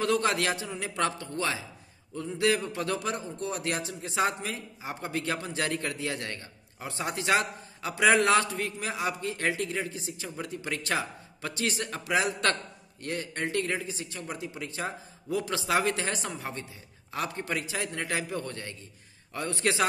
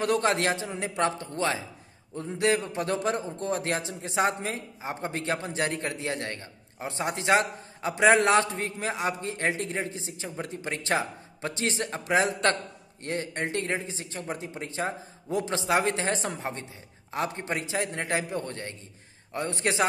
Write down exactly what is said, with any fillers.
पदों का अध्याचन उन्हें प्राप्त हुआ है, उन पदों पर उनको अध्याचन के साथ में आपका विज्ञापन जारी कर दिया जाएगा। और साथ ही साथ अप्रैल लास्ट वीक में आपकी एलटी ग्रेड की शिक्षक भर्ती परीक्षा पच्चीस अप्रैल तक, ये एलटी ग्रेड की शिक्षक भर्ती परीक्षा वो प्रस्तावित है, संभावित है, आपकी परीक्षा इतने टाइम पे हो जाएगी। और उसके साथ